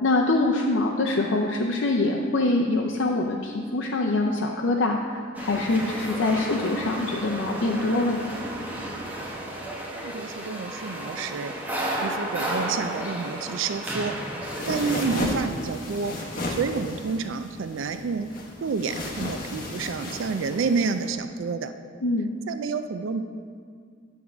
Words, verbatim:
那动物梳毛的时候，是不是也会有像我们皮肤上一样的小疙瘩，还是只是在视觉上觉得毛变多了？大多数动物梳毛时，皮肤表面下的硬毛肌收缩，但因为毛发比较多，所以我们通常很难用肉眼看到皮肤上像人类那样的小疙瘩。嗯，在没有很多